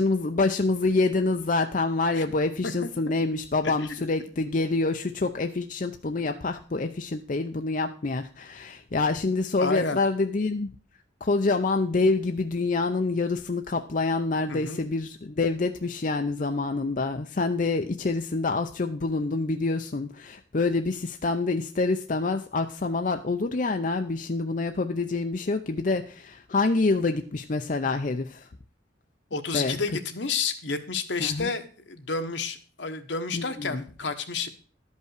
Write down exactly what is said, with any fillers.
Başımızı yediniz zaten var ya, bu efficiency neymiş, babam sürekli geliyor, şu çok efficient, bunu yapak, bu efficient değil, bunu yapmayak. Ya şimdi Sovyetler Aynen. dediğin kocaman dev gibi dünyanın yarısını kaplayan Hı hı. neredeyse bir devletmiş yani zamanında. Sen de içerisinde az çok bulundun, biliyorsun. Böyle bir sistemde ister istemez aksamalar olur yani abi. Şimdi buna yapabileceğin bir şey yok ki. Bir de hangi yılda gitmiş mesela herif? otuz ikide Be, kırk. gitmiş, Hı hı. yetmiş beşte dönmüş. Dönmüş derken kaçmış